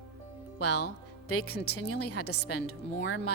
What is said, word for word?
Well, they continually had to spend more money